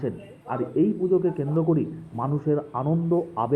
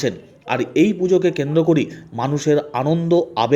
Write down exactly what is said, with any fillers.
আর এই পুজোকে কেন্দ্র করেই মানুষের আনন্দ আবেগ